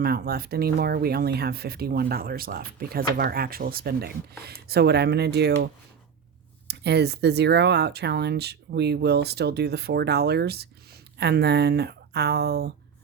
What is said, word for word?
amount left anymore. We only have fifty-one dollars left because of our actual spending. So what I'm going to do is the zero out challenge. We will still do the four dollars, and then I'll